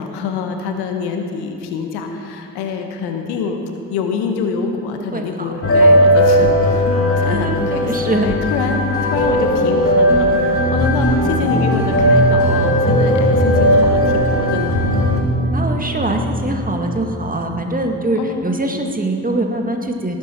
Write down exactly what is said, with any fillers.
它的年底评价，哎，肯定有因就有果，它肯定不会对我的吃。我想想，这个是突然突然我就平衡了。哦，那谢谢你给我的开导，我现在哎心情好了挺多的呢。哦，是吧？心情好了就好啊，反正就是有些事情都会慢慢去解决。